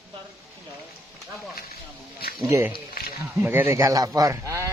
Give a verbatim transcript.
Nggih. Mangke tinggal lapor.